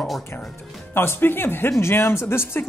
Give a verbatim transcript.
or character. Now, speaking of hidden gems, this particular